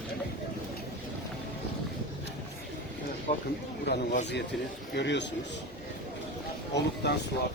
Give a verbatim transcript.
Evet, bakın buranın vaziyetini görüyorsunuz. Oluktan su akıyor.